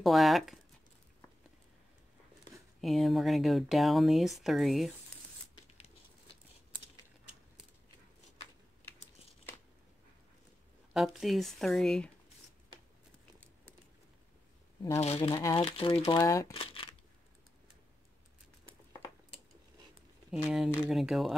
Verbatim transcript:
black. And we're going to go down these three. Up these three. Now we're going to add three black. And you're going to go up.